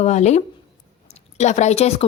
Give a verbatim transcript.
చేసుకోవాలి. ఇలా ఫ్రై చేసుకుంటే